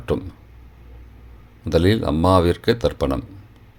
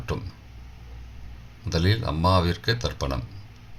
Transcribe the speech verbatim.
முதலில் அம்மாவிற்கு தர்ப்பணம்.